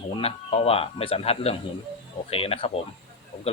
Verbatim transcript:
หุนนะเพราะว่าไม่สันทัดเรื่องหุนโอเคนะครับผมผมก็